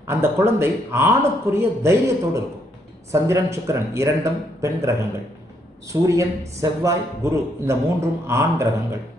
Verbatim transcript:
அந்த குழந்தை ஆணுக்குரிய தைரியத்தோடு இருக்கும். சந்திரன் சுக்கிரன் இரண்டும் பெண் கிரகங்கள், சூரியன் செவ்வாய் குரு இந்த மூன்றும் ஆண் கிரகங்கள்.